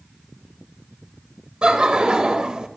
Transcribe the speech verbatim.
(no speech)